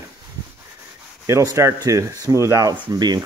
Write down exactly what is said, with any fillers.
it'll start to smooth out from being